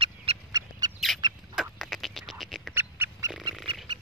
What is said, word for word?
(no speech)